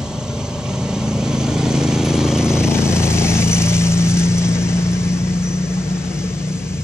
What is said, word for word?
(no speech)